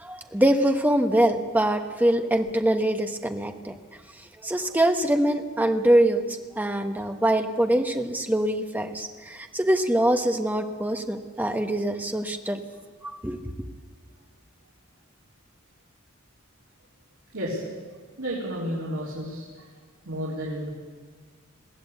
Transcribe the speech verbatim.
They perform well but feel internally disconnected. So skills remain underused and uh, while potential slowly fades. So this loss is not personal, uh, it is a social. Yes, the economy you know, losses more than